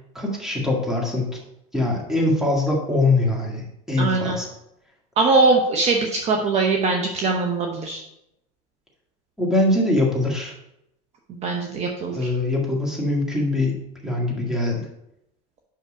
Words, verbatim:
Kaç kişi toplarsın? Ya en fazla on yani. En Aynen. fazla. Ama o şey beach club olayı bence planlanılabilir. O bence de yapılır. Bence de Ee, yapılır. yapılması mümkün bir plan gibi geldi.